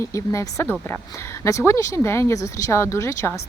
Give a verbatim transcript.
і в неї все добре. На сьогоднішній день я зустрічала дуже часто